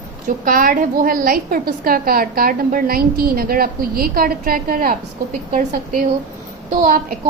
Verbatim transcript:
जो कार्ड है वो है लाइफ पर्पस का कार्ड, कार्ड नंबर नाइनटीन। अगर आपको ये कार्ड अट्रैक्ट कर रहा है आप इसको पिक कर सकते हो। तो आप